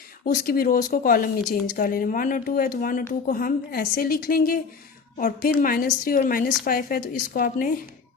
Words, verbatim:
उसकी भी रोज़ को कॉलम में चेंज कर लेना। वन और टू है तो वन और टू को हम ऐसे लिख लेंगे और फिर माइनस थ्री और माइनस फाइव है तो इसको आपने